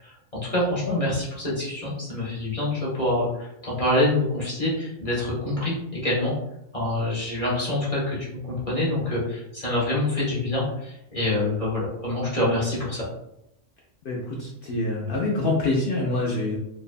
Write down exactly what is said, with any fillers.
En tout cas, franchement, merci pour cette discussion. Ça m'a fait du bien, tu vois, pouvoir, heu, t'en parler, de me confier, d'être compris également. Alors, j'ai eu l'impression en tout cas que tu me comprenais, donc heu, ça m'a vraiment fait du bien et heu, bah, voilà, vraiment je te remercie pour ça. Bah, écoute, c'était, heu, avec grand plaisir et moi j'ai